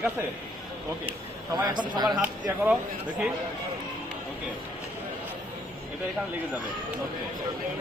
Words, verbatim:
ঠিক আছে, ওকে সবাই এখন সবার হাত ইয়া করো দেখি। ওকে, এটা এখানে লেগে যাবে। ওকে।